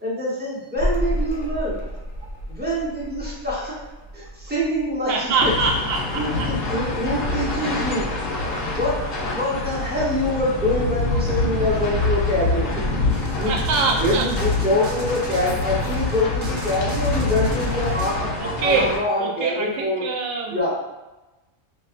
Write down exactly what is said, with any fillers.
And they said, when did you learn? When did you start singing like this? What, what the hell you were doing when you said you were going to a cabin? You went to go to a cabin, actually go to the cabin and went to the... Okay, okay, I think... Uh, yeah.